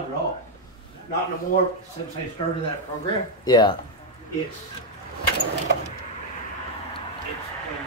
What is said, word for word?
At all. Not no more since they started that program. Yeah. It's